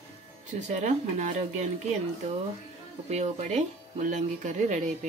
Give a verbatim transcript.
చూసారా మన ఆరోగ్యానికి ఎంతో ఉపయోగపడే ముల్లంగి కర్రీ రెడీ అయిపోయింది।